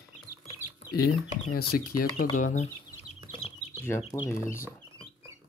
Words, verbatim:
E essa aqui é a codorna japonesa.